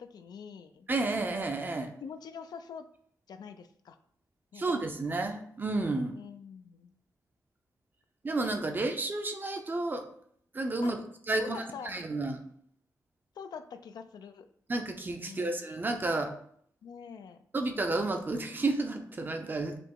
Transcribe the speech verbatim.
時に、ええええええ。気持ちよさそうじゃないですか。ね。そうですね。ううん。ん。でもなんか練習しないと、なんかうまあ、く使いそうこなせないだった、ような、そうだった気がする。なんか気、気がする。なんか、ねえ。のび太がうまくできなかった。なんか、